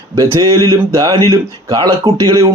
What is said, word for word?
ബഥേലിലും ദാനിലും കാളക്കുട്ടികളെ